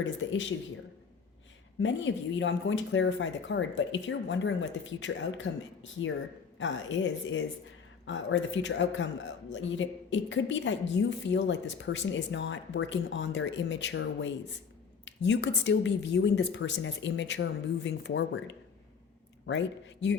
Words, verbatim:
is the issue here. Many of you, you know, I'm going to clarify the card, but if you're wondering what the future outcome here uh, is, is, uh, or the future outcome, you know, it could be that you feel like this person is not working on their immature ways. You could still be viewing this person as immature moving forward, right? You,